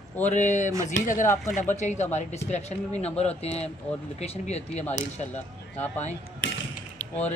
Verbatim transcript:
और मज़ीद अगर आपको नंबर चाहिए तो हमारे डिस्क्रिप्शन में भी नंबर होते हैं और लोकेशन भी होती है हमारी, इंशाल्लाह आप आएँ। और